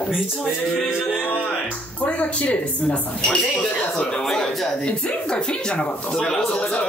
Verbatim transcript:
めちゃめちゃ綺麗じゃね。これが綺麗です皆さん。前回じゃあ前回フィンじゃなかった。